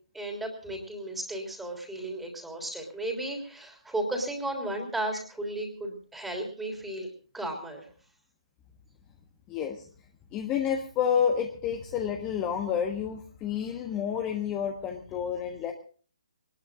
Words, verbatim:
end up making mistakes or feeling exhausted. Maybe focusing on one task fully could help me feel calmer. Yes, even if uh, it takes a little longer, you feel more in your control and less